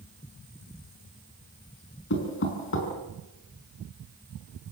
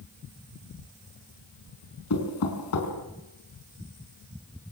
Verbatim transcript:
(no speech)